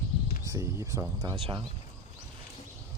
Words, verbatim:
สี่ยี่สิบสองตาช้าง